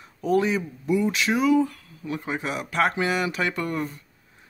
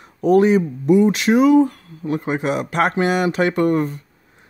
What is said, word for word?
Oli Buchu, look like a Pac-Man type of